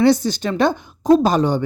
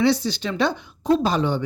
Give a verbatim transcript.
সিস্টেমটা খুব ভালো হবে।